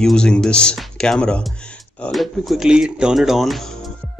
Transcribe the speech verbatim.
using this camera. Uh, let me quickly turn it on.